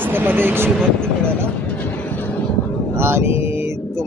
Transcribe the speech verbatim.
मध्ये एक शिवभक्त मिळाला आणि तो